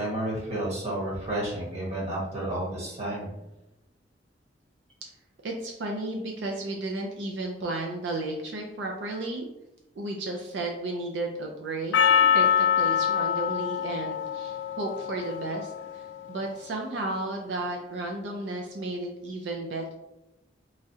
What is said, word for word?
Memory feels so refreshing even after all this time. It's funny because we didn't even plan the lake trip properly. We just said we needed a break, picked a place randomly, and hoped for the best. But somehow that randomness made it even better.